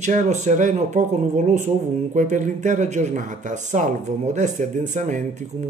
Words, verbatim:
Cielo sereno poco nuvoloso ovunque per l'intera giornata, salvo modesti addensamenti comunali.